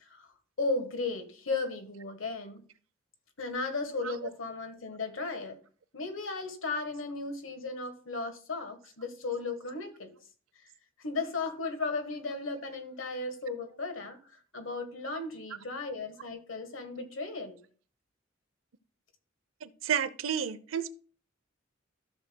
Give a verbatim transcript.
Oh, great, here we go again. Another solo performance in the dryer. Maybe I'll star in a new season of Lost Socks, The Solo Chronicles. The sock would probably develop an entire soap opera about laundry, dryer, cycles, and betrayal. Exactly. And